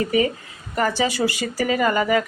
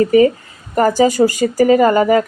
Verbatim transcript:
এতে কাঁচা সর্ষের তেলের আলাদা